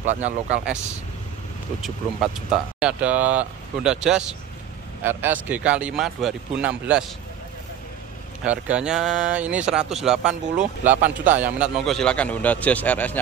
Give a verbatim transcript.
platnya lokal S, tujuh puluh empat juta. Ini ada Honda Jazz R S G K lima dua ribu enam belas. Harganya ini seratus delapan puluh delapan juta. Yang minat monggo silakan Honda Jazz R S-nya.